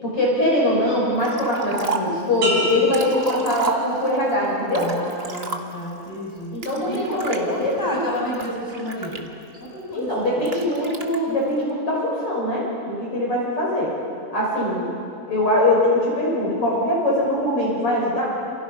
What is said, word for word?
Porque, querendo ou não, por mais que eu vá conversar com o meu esposo, ele vai ter que conversar com o R H, entendeu? Então não tem problema. Então, depende muito, depende muito da função, né? Do que, que ele vai fazer. Assim, eu, eu, eu te pergunto, qualquer coisa no momento vai ajudar?